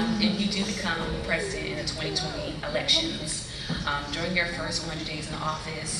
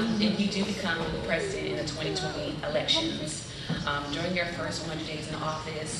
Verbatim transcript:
If you do become president in the twenty twenty elections, um, during your first one hundred days in office,